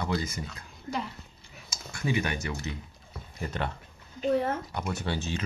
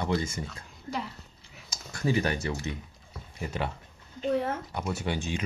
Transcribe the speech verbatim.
아버지 있으니까. 네. 큰일이다 이제 우리 얘들아. 뭐야? 아버지가 이제 일을